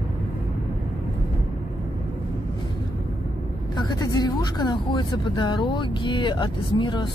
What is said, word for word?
Так, эта деревушка находится по дороге от Измира